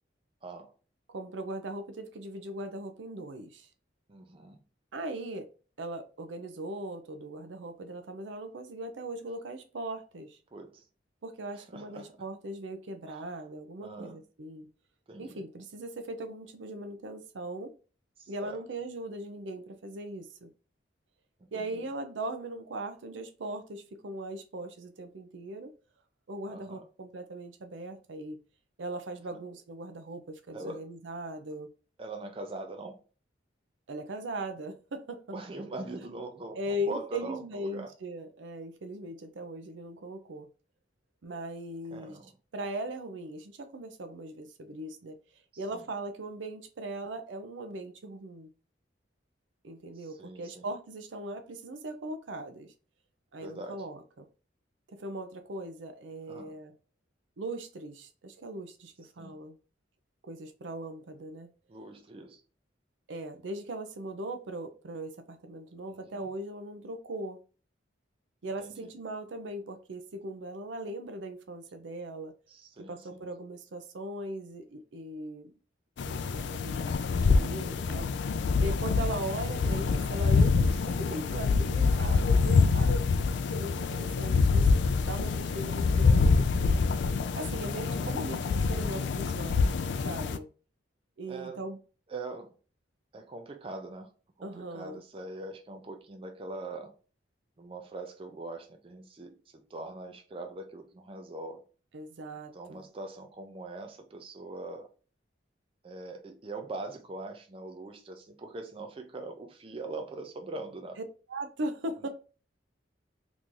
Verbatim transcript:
Hã. Comprou guarda-roupa e teve que dividir o guarda-roupa em dois. Uhum. Aí, ela organizou todo o guarda-roupa dela, tal, mas ela não conseguiu até hoje colocar as portas. Puts. Porque eu acho que uma das portas veio quebrada, alguma coisa Hã. assim. Enfim, Entendi. precisa ser feito algum tipo de manutenção, e ela não Certo. tem ajuda de ninguém pra fazer isso. E aí Entendi. ela dorme num quarto onde as portas ficam lá expostas o tempo inteiro, o guarda-roupa Aham. completamente aberto, aí ela faz bagunça no guarda-roupa, fica Ela desorganizado. ela não é casada não? Ela é casada. E o marido não não não É, bota não, no lugar? infelizmente. É, infelizmente até hoje ele não colocou. Mas Caramba. pra ela é ruim, a gente já conversou algumas vezes sobre isso, né, e ela Sim. fala que o ambiente pra ela é um ambiente ruim. Entendeu? Porque Sim, as sim. portas estão lá, precisam ser colocadas. Aí não Verdade. coloca. Quer ver uma outra coisa? Hã. Eh, lustres, acho que é lustres que Sim. fala, coisas pra lâmpada, né. Lustre, isso. É, desde que ela se mudou para o pra esse apartamento novo, até Uhum. hoje ela não trocou. E ela se sente Entendi. mal também, porque segundo ela, ela lembra da infância dela, que Sim, passou por sim. algumas situações e e e ela não estava protegida e tal. E aí quando ela olha pra isso, ela lembra de tudo isso, ela fica irritada, irritada porque antes isso dava um cheiro muito grande. Assim, é meio descomprometido uma pessoa, sabe. E É então é é complicado, né, é complicado. Aham. Isso aí acho que é um pouquinho daquela uma frase que eu gosto, né, que a gente se se torna escravo daquilo que não resolve. Então uma Exato. situação como essa, a pessoa eh, e e é o básico eu acho, né, o lustre, assim, porque senão fica o fio e a lâmpada sobrando, né. Exato. Hum.